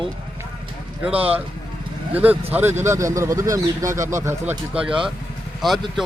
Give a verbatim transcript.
ਜਿਹੜਾ ਜ਼ਿਲ੍ਹੇ ਸਾਰੇ ਜ਼ਿਲ੍ਹਿਆਂ ਦੇ ਅੰਦਰ ਵਧੇਵੀਆਂ ਮੀਟਿੰਗਾਂ ਕਰਨ ਦਾ ਫੈਸਲਾ ਕੀਤਾ ਗਿਆ। ਅੱਜ